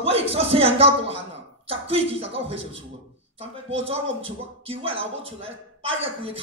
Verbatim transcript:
我亦所四人教大漢啊，十幾二十九歲就出啊，但係播咗我唔出，我叫我老母出嚟擺個櫃。